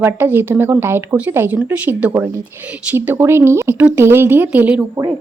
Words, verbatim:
খাবারটা যেহেতু আমি এখন ডায়েট করছি তাই জন্য একটু সিদ্ধ করে নিয়েছি। সিদ্ধ করে নিয়ে একটু তেল দিয়ে তেলের উপরে